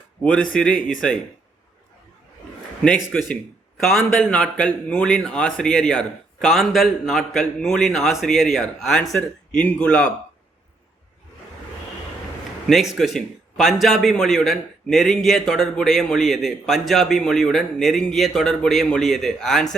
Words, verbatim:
ஒரு சிறு இசை. Next question. காந்தல் நாட்கள் நூலின் ஆசிரியர் யார்? காந்தல் நாட்கள் நூலின் ஆசிரியர் யார்? Answer Inquilab. Next question. Punjabi மொழியுடன் நெருங்கிய தொடர்புடைய மொழி எது? பஞ்சாபி மொழியுடன் நெருங்கிய தொடர்புடைய மொழி எது? ஆன்சர்